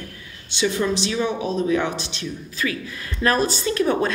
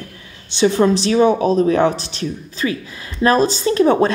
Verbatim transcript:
So from zero all the way out to three. Now let's think about what